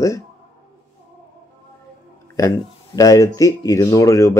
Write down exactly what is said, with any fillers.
രണ്ടായിരത്തി ഇരുന്നൂറ് രൂപ